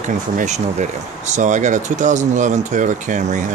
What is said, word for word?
informational video. So I got a two thousand eleven Toyota Camry.